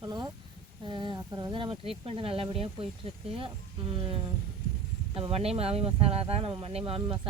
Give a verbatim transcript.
பார்க்கணும். அப்புறம் வந்து நம்ம ட்ரீட்மெண்ட் நல்லபடியாக போயிட்டுருக்கு. நம்ம மண்ணை மாமி மசாலா தான் நம்ம மண்ணை மாமி மசாலா